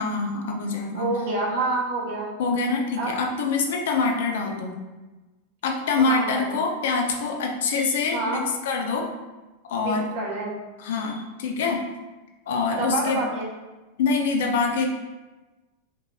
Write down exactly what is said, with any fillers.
हाँ अब हो जाएगा। हो गया, हाँ हो गया। हो गया ना, ठीक है, अब अब तुम इसमें टमाटर डाल दो। अब टमाटर टमाटर। को प्याज को अच्छे से हाँ, मिक्स कर दो। और मिक्स कर ले। हाँ ठीक है। और दबा उसके, दबा के। नहीं नहीं दबा के,